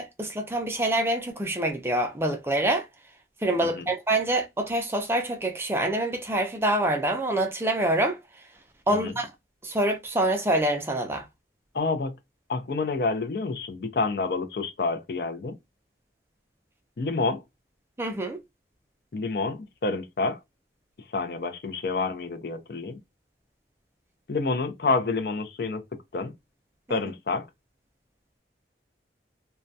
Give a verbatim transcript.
ıslatan bir şeyler benim çok hoşuma gidiyor balıkları. Fırın Hı hı. balıkları. Bence o tarz soslar çok yakışıyor. Annemin bir tarifi daha vardı ama onu hatırlamıyorum. Hı Onu da hı. sorup sonra söylerim sana da. Aa bak, aklıma ne geldi biliyor musun? Bir tane daha balık sos tarifi geldi. Limon, Hı hı. limon, sarımsak. Bir saniye, başka bir şey var mıydı diye hatırlayayım. Limonun, taze limonun suyunu sıktın. Hı hı. Sarımsak.